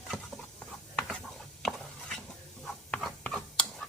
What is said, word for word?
(no speech)